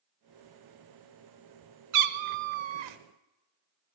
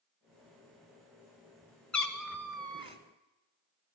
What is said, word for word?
(no speech)